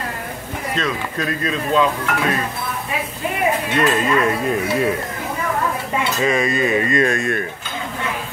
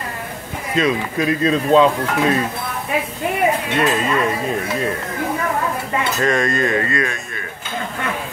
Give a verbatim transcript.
Excuse me, could he get his waffles, please? Yeah, yeah, yeah, yeah. Hell yeah, yeah, yeah.